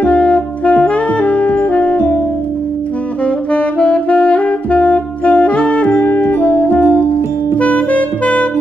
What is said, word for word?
(no speech)